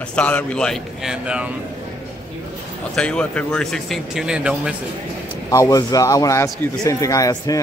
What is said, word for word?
A style that we like, and um, I'll tell you what, February sixteenth, tune in, don't miss it. I was, uh, I want to ask you the same thing I asked him.